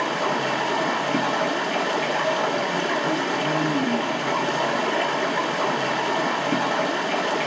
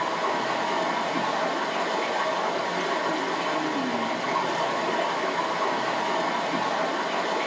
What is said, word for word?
(no speech)